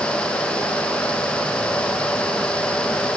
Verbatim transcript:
(no speech)